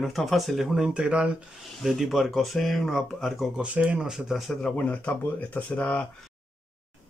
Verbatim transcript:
No es tan fácil, es una integral de tipo arcoseno, arcocoseno, etcétera, etcétera. Bueno, esta, esta será